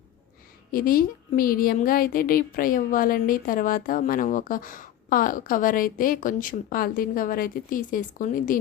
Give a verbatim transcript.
ఇది మీడియంగా అయితే డీప్ ఫ్రై అవ్వాలండి. తర్వాత మనం ఒక పా కవర్ అయితే కొంచెం పాలిథిన్ కవర్ అయితే తీసేసుకొని దీని